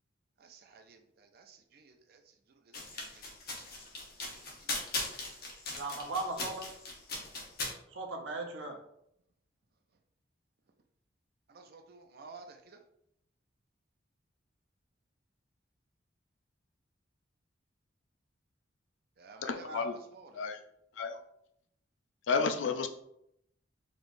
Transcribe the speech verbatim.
هسه حاليا هسه جاي هسه درجه لا والله صوتك صوتك بعيد شويه. انا صوتي ما واضح كده. يا مريم اسمعوا. ايوه ايوه مسموع مسموع.